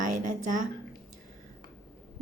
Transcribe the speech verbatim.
ไปนะจ๊ะ